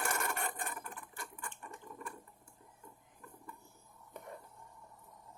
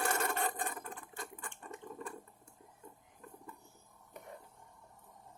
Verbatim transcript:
(no speech)